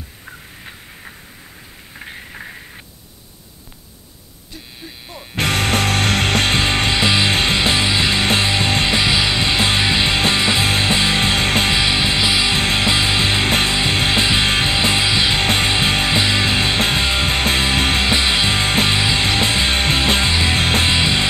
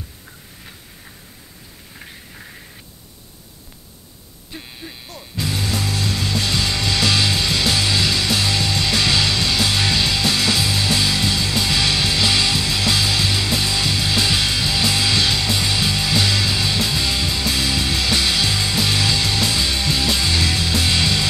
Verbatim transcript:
(no speech)